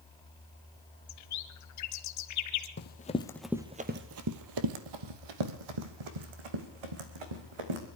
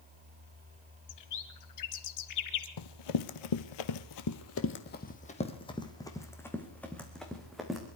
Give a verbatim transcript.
(no speech)